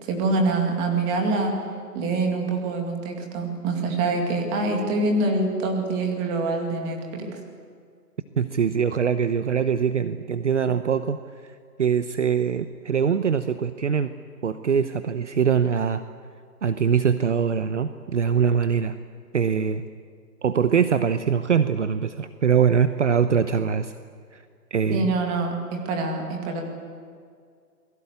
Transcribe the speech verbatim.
se pongan a, a mirarla, le den un poco de contexto, más allá de que, ay, estoy viendo el top diez global de Netflix. Sí, sí, ojalá que sí, ojalá que sí, que, que entiendan un poco, que se pregunten o se cuestionen por qué desaparecieron a, a quien hizo esta obra, ¿no? De alguna manera. Eh, o por qué desaparecieron gente, para empezar. Pero bueno, es para otra charla eso. Sí, no, Eh, no, es para, es para